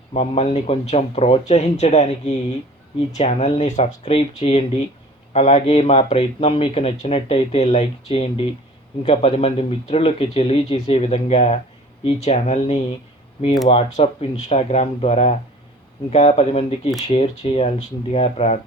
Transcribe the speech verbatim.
మమ్మల్ని కొంచెం ప్రోత్సహించడానికి ఈ ఛానల్ని సబ్స్క్రైబ్ చేయండి. అలాగే మా ప్రయత్నం మీకు నచ్చినట్టయితే లైక్ చేయండి. ఇంకా పది మంది మిత్రులకి తెలియజేసే విధంగా ఈ ఛానల్ని మీ వాట్సాప్, ఇన్స్టాగ్రామ్ ద్వారా ఇంకా పది మందికి షేర్ చేయాల్సిందిగా ప్రార్థన.